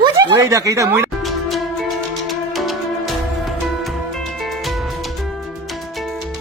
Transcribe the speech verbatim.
ওই দেখ এইটা মই